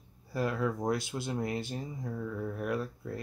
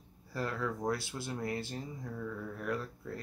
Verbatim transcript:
Uh, her voice was amazing. Her, her hair looked great.